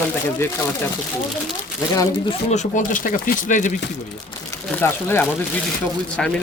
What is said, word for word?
দেখেন যে কালারটা এত সুন্দর। দেখেন আমি কিন্তু ষোলোশো পঞ্চাশ টাকা ফিক্সড প্রাইসে বিক্রি করি, কিন্তু আসলে আমাদের বিডি শপ উইথ শারমিন